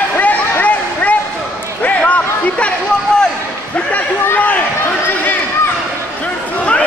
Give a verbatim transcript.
Good job. Keep that to a one. Keep that to a one.